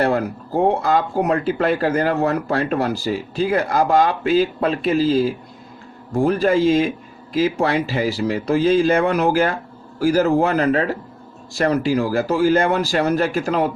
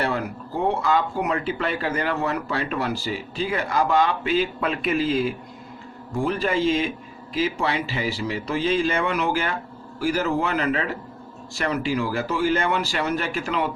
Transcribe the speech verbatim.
Seven को आपको multiply कर देना वन पॉइंट वन से। ठीक है, अब आप एक पल के लिए भूल जाइए कि पॉइंट है इसमें, तो ये इलेवन हो गया, इधर वन हंड्रेड सेवनटीन हो गया, तो इलेवन सेवन जा कितना होता है